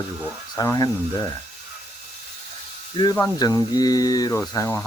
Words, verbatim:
가지고 사용했는데 일반 전기로 사용한